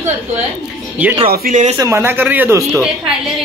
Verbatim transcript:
करतोय, ये ट्रॉफी लेने से मना कर रही है दोस्तों।